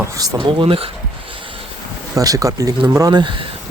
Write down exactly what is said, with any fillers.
встановлених. Перший капельник мембрани.